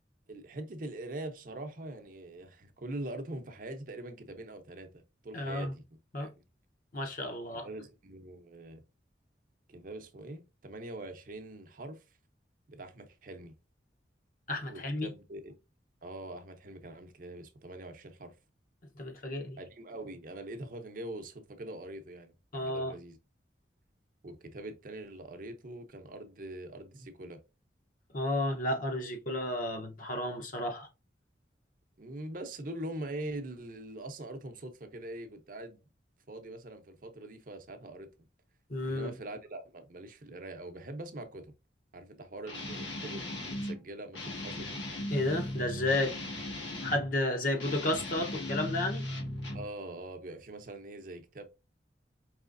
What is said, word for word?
ال- حتة القراية بصراحة يعني كل اللي قريتهم في حياتي تقريبا كتابين أو ثلاثة طول اه. حياتي اه. يعني. ما شاء كتاب الله. اسمه آه، كتاب اسمه إيه؟ ثمانية وعشرين حرف بتاع أحمد حلمي. احمد حلمي. وكتاب آه أحمد حلمي كان عامل كتاب اسمه ثمانية وعشرين حرف. انت بتفاجئني. قديم قوي، أنا لقيت أخويا كان جايبه بالصدفة كده وقريته يعني. كان كتاب اه. لذيذ. والكتاب التاني اللي قريته كان أرض أرض زيكولا. اه. لا، ارجي كلها بنت حرام بصراحة. مم، بس دول اللي هم ايه اللي اصلا قريتهم صدفه كده، ايه كنت قاعد فاضي مثلا في الفتره دي فساعتها قريتهم. انما في امم. العادي لا، ما- ماليش في القرايه او بحب اسمع الكتب. عارف انت حوار الكتب المتسجله متلخصه دي. ايه ده ده ازاي؟ حد زي بودكاستات والكلام ده يعني؟ اه اه بيبقى في مثلا ايه زي كتاب